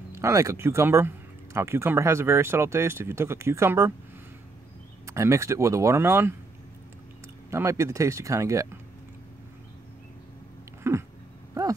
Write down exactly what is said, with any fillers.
I like a cucumber. How cucumber has a very subtle taste. If you took a cucumber and mixed it with a watermelon, that might be the taste you kind of get. Hmm. Well,